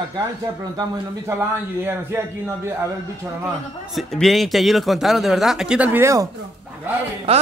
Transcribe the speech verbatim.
La cancha, preguntamos si no han visto a la Angie y dijeron, sí, aquí no había, había el bicho nomás. Sí, bien, que allí los contaron, de verdad. Aquí está el video. Ah.